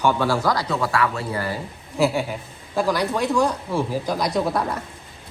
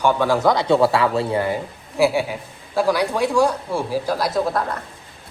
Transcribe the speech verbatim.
Họt mà đằng gió đã cho vào tao với nhà ấy. Ta còn anh thối thua. Ừ, cho lại cho vào tao đã.